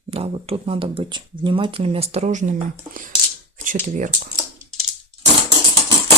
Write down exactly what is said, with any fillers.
Да, вот тут надо быть внимательными, осторожными в четверг.